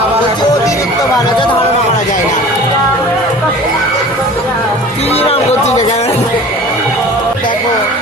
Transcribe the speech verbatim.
অতিরিক্ত ভালো তো ধারণা করা যায় না কি নাম করছি দেখো